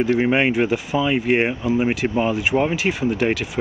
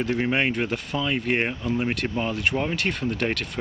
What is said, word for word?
The remainder of the five-year unlimited mileage warranty from the date of